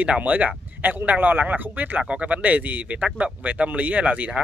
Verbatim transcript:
nào mới cả. Em cũng đang lo lắng là không biết là có cái vấn đề gì về tác động về tâm lý hay là gì đó.